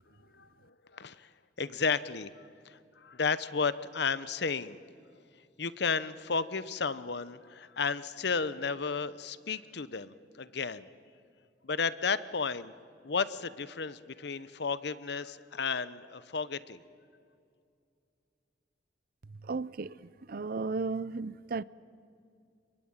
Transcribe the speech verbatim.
Exactly. That's what I'm saying. You can forgive someone and still never speak to them again. But at that point, what's the difference between forgiveness and uh, forgetting? Okay, uh, that